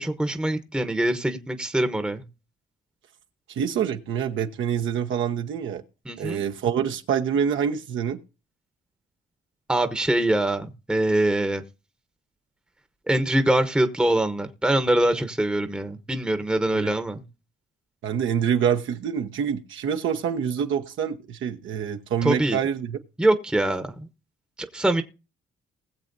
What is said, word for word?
çok hoşuma gitti yani. Gelirse gitmek isterim oraya. Şeyi soracaktım ya, Batman'i izledim falan dedin ya. Hı hı. Ee, favori Spider-Man'in hangisi senin? Abi şey ya. Eee Andrew Garfield'lı olanlar. Ben onları daha çok seviyorum ya. Bilmiyorum neden öyle Evet. ama. Ben de Andrew Garfield dedim. Çünkü kime sorsam yüzde doksan şey e, Tobey Toby. Maguire diyor. Yok ya. Çok samimi.